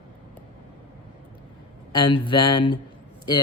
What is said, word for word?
And then